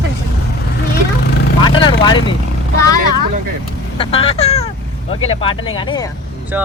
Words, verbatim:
పాటలు వాడింది ఓకేలే పాటనే కానీ